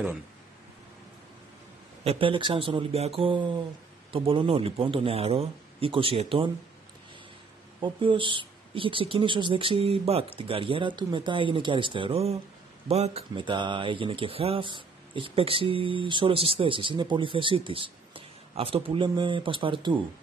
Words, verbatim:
Επέλεξαν στον Ολυμπιακό τον Πολωνό λοιπόν, τον νεαρό, είκοσι ετών, ο οποίος είχε ξεκινήσει ως δεξί μπακ την καριέρα του, μετά έγινε και αριστερό μπακ, μετά έγινε και χαφ, έχει παίξει σε όλες τις θέσεις, είναι πολυθεσίτης. Αυτό που λέμε πασπαρτού,